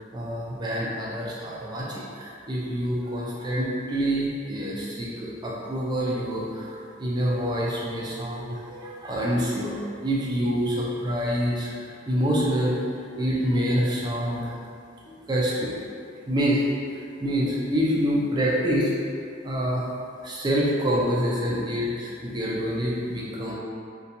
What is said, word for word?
uh, when others are watching. If you constantly uh, seek approval, your inner voice may sound unsure. If you surprise emotional, it may sound caustic. Means, means if you practice uh, self-composition, it gradually becomes